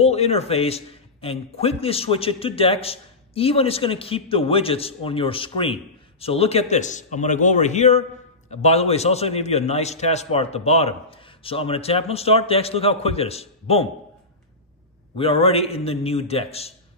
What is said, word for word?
full interface and quickly switch it to Dex. Even it's going to keep the widgets on your screen. So look at this. I'm going to go over here. By the way, it's also going to give you a nice taskbar at the bottom. So I'm going to tap on Start Dex. Look how quick it is. Boom. We are already in the new Dex.